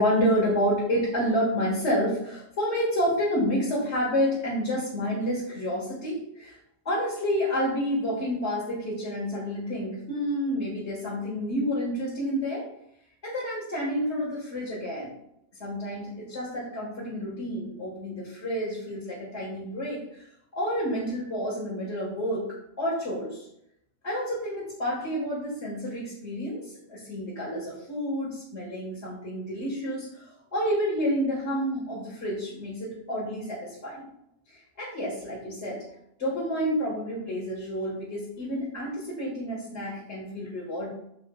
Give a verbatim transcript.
Wondered about it a lot myself. For me, it's often a mix of habit and just mindless curiosity. Honestly, I'll be walking past the kitchen and suddenly think, hmm, maybe there's something new or interesting in there. And then I'm standing in front of the fridge again. Sometimes it's just that comforting routine. Opening the fridge feels like a tiny break or a mental pause in the middle of work or chores. I also think it's partly about the sensory experience, uh, seeing the colors of food, smelling something delicious, or even hearing the hum of the fridge makes it oddly satisfying. And yes, like you said, dopamine probably plays a role because even anticipating a snack can feel rewarding.